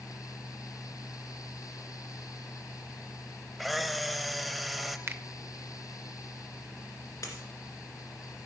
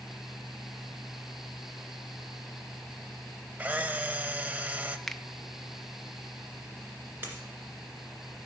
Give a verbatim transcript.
(no speech)